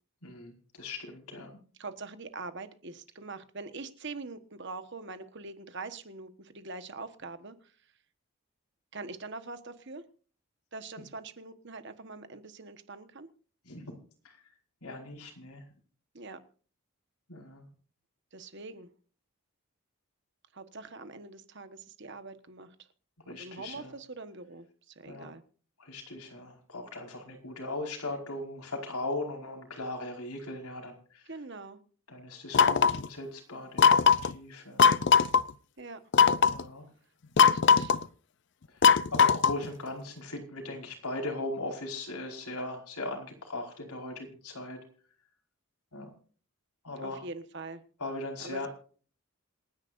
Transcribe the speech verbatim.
Mhm, das stimmt, ja. Hauptsache, die Arbeit ist gemacht. Wenn ich zehn Minuten brauche und meine Kollegen dreißig Minuten für die gleiche Aufgabe kann ich dann auch was dafür, dass ich dann Mhm. zwanzig Minuten halt einfach mal ein bisschen entspannen kann? Ja, nicht, ne? Ja, Ja. deswegen. Hauptsache am Ende des Tages ist die Arbeit gemacht. Ob im Richtig, ja. Homeoffice oder im Büro, ist ja Ja, egal. richtig, ja. Braucht einfach 'ne gute Ausstattung, Vertrauen und und klare Regeln, ja, dann Genau, dann ist es gut umsetzbar, definitiv, ja. ja, Ja. richtig. Aber im Großen und Ganzen finden wir, denke ich, beide Homeoffice, äh, sehr sehr angebracht in der heutigen Zeit. Ja, Auf aber jeden Fall. war wieder 'n Aber s sehr